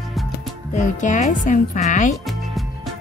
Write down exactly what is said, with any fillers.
Từ trái sang phải.